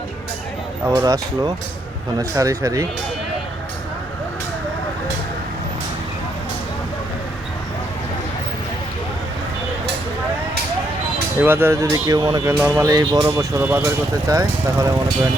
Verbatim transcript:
আবার আসলো ওখানে সারি সারি। এই বাজারে যদি কেউ মনে করেন নর্মালি এই বড় বড় বাজার করতে চায় তাহলে মনে করেন